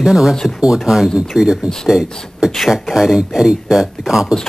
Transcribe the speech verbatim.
She'd been arrested four times in three different states for check kiting, petty theft, accomplice